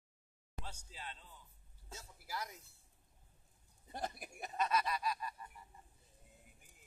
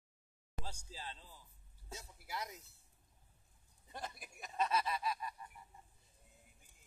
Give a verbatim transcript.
Bastiano. Dia pakai garis.